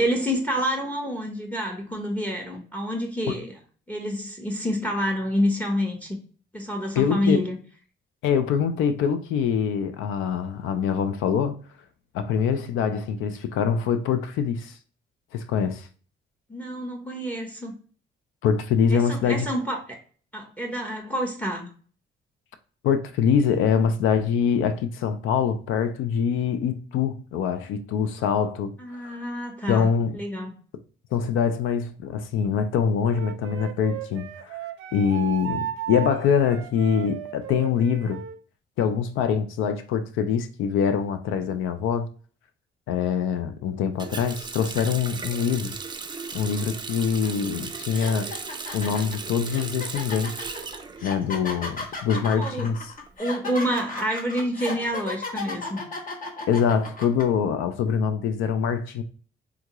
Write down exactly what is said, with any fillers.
Eles se instalaram aonde, Gabi, quando vieram? Aonde que eles se instalaram inicialmente, o pessoal da sua Pelo que, família? é, eu perguntei, pelo que a, a minha avó me falou, a primeira cidade assim que eles ficaram foi Porto Feliz. Vocês conhecem? Não, não conheço. Porto Feliz É é uma São, é cidade. São Pa- é, é da qual estado? Porto Feliz é uma cidade aqui de São Paulo, perto de Itu, eu acho. Itu, Salto. Ah, tá, Então, legal. são cidades mais, assim, não é tão longe, mas também não é pertinho. E, e é bacana que tem um livro que alguns parentes lá de Porto Feliz, que vieram atrás da minha avó, um tempo atrás, trouxeram um, um livro. Um livro que tinha o nome de todos os descendentes, né, do, dos Martins. Um- Uma árvore genealógica mesmo. Exato, todo o sobrenome deles era Martim.